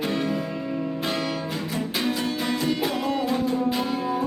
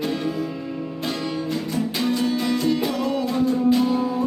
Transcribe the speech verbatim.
(no speech)